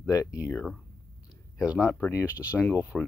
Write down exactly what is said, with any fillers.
that year has not produced a single fruit